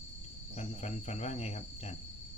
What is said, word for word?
ฝันฝันฝันว่าไงครับอาจารย์